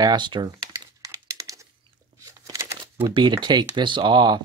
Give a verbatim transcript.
faster would be to take this off